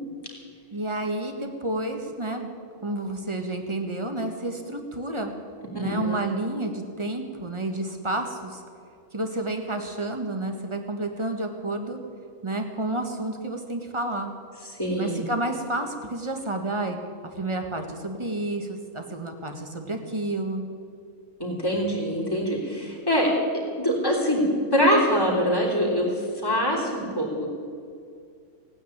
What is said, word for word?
E aí depois, né, como você já entendeu, né, você estrutura, né, uma linha de tempo, né, e de espaços que você vai encaixando, né, você vai completando de acordo, né, com o assunto que você tem que falar. Mas fica Sim. mais fácil porque você já sabe, ai, a primeira parte é sobre isso, a segunda parte é sobre aquilo. Entendi, entendi. É, tu assim, pra falar a verdade, eu eu faço um pouco